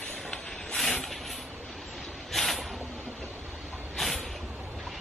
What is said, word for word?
(no speech)